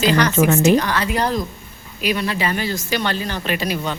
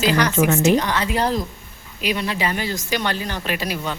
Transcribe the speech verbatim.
చూడండి. అది కాదు, ఏమన్నా డ్యామేజ్ వస్తే మళ్ళీ నాకు రిటర్న్ ఇవ్వాలి.